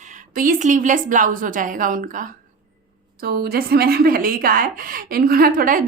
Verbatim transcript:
तो ये sleeveless blouse हो जाएगा उनका। तो जैसे मैंने पहले ही कहा है, इनको ना थोड़ा